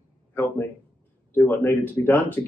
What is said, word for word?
help me do what needed to be done to